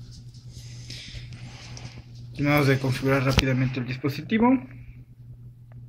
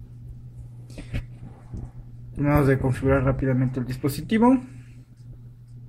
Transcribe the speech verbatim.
Vamos a configurar rápidamente el dispositivo.